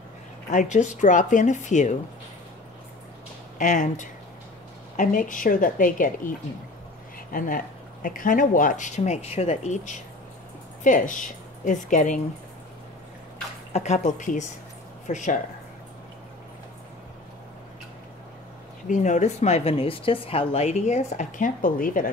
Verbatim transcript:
I just drop in a few, and I make sure that they get eaten, and that I kind of watch to make sure that each fish is getting a couple pieces for sure. Have you noticed my Venustus, how light he is? I can't believe it.